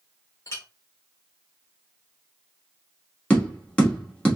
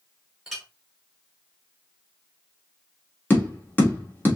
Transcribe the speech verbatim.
(no speech)